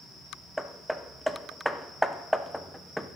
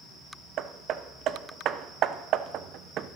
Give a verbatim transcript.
(no speech)